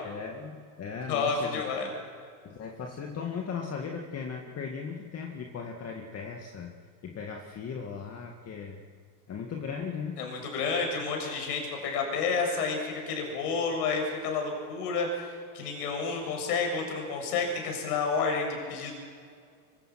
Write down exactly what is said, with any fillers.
É, é, Top nossa, demais. isso aí facilitou muito a nossa vida, porque né, perdi muito tempo de correr atrás de peça e pegar fila lá, porque é muito grande, né? É muito grande, um monte de gente para pegar peça, aí fica aquele rolo, aí fica aquela loucura, que ninguém um não consegue, o outro não consegue, tem que assinar a ordem do pedido